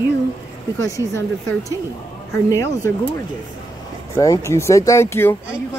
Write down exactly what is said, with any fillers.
you because she's under thirteen. Her nails are gorgeous. Thank you. Say thank you.